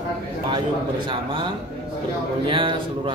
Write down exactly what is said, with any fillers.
payung bersama berkumpulnya seluruh